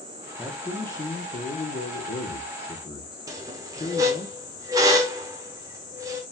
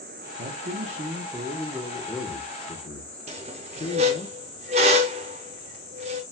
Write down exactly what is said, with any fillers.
Tap the machine very, very early, said Ruth. Here you go.